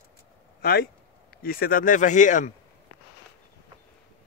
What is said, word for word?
Aye? You said I'd never hate him.